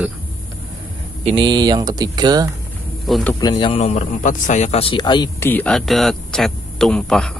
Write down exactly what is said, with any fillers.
Ini yang ketiga. Untuk plan yang nomor empat saya kasih I D, ada cat tumpah